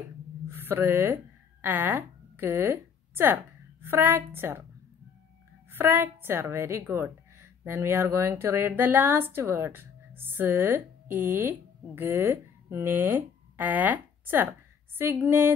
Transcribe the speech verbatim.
Fracture. Fracture. Fracture. Very good. Then we are going to read the last word. S I G N A T U R E. Signature.